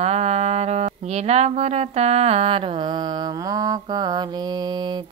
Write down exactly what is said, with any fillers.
गेला बर तार मोकले